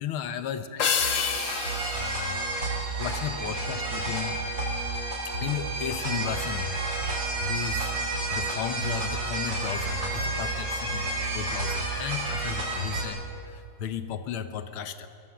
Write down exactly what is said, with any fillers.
You know, I was watching a podcast between you know A. Srinivasan, who is the founder of the Comet browser, it's a perplexity web browser, and Prakash Gupta, who is a very popular podcaster.